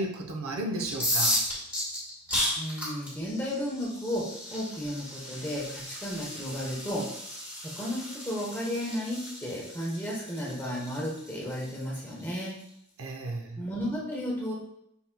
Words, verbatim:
いこともあるんでしょうか。うん現代文学を多く読むことで価値観が広がると、他の人と分かり合えないって感じやすくなる場合もあるって言われてますよね。ええ物語を通